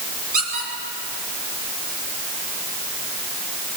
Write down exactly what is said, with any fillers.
(no speech)